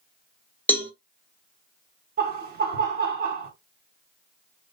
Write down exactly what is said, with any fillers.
(no speech)